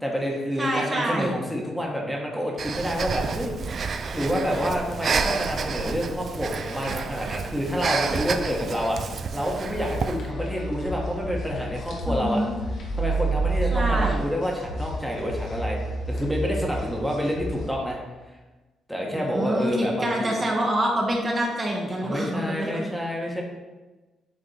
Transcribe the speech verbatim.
แต่ประเด็นคือการนำเสนอของสื่อทุกวันแบบนี้มันก็อดคิดไม่ได้ว่าแบบหรือว่าแบบว่าทำไมต้องมานำเสนอเรื่องครอบครัวของบ้านขนาดนั้นคือถ้าเราเป็นเรื่องเกิดกับเราอ่ะเราไม่อยากให้คนทั้งประเทศรู้ใช่ป่ะเพราะมันเป็นปัญหาในครอบครัวเราอ่ะทำไมคนทั้งประเทศต้องมารู้ได้ว่าฉันนอกใจหรือว่าฉันอะไรแต่คือเบนไม่ได้สนับสนุนว่าเป็นเรื่องที่ถูกต้องนะแต่แค่บอกว่าเออแบบกำลังจะแซวว่าอ๋อเบนก็นอกใจเหมือนกันหรือเปล่าไม่ใช่ไม่ใช่ไม่ใช่